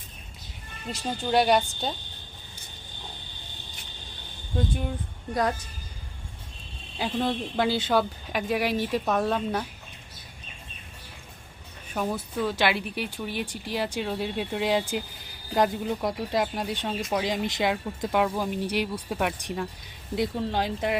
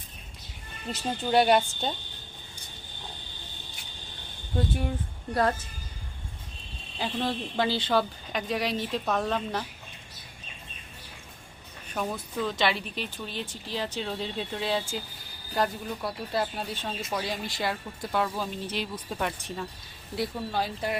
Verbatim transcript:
কৃষ্ণচূড়া গাছটা, প্রচুর গাছ এখনও মানে সব এক জায়গায় নিতে পারলাম না, সমস্ত চারিদিকেই ছড়িয়ে ছিটিয়ে আছে, রোদের ভেতরে আছে। গাছগুলো কতটা আপনাদের সঙ্গে পরে আমি শেয়ার করতে পারবো আমি নিজেই বুঝতে পারছি না। দেখুন নয়নতারা